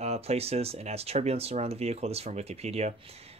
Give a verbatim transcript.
uh, places and adds turbulence around the vehicle. This is from Wikipedia.